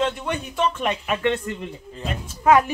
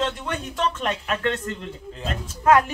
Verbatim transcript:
the way he talk like aggressively. Yeah. Like,